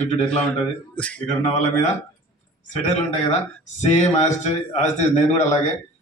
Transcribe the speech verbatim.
ఎట్లా ఉంటుంది ఇక్కడ ఉన్న వాళ్ళ మీద స్వెటర్లు ఉంటాయి కదా, సేమ్ యాజ్ యాజ్ నేను కూడా అలాగే